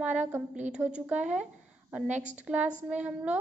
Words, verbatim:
हमारा कंप्लीट हो चुका है और नेक्स्ट क्लास में हम लोग